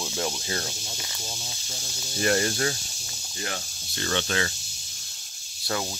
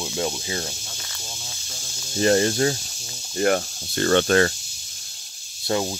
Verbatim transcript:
We'll be able to hear them. There's another squirrel nest right over there. Yeah, is there? Yeah. Yeah, I see it right there. So we